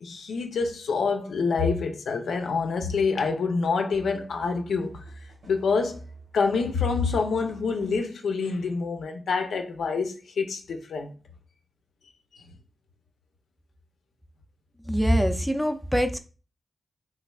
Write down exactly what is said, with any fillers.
he just solved life itself. And honestly, I would not even argue, because coming from someone who lived fully in the moment, that advice hits different. Yes, you know, pets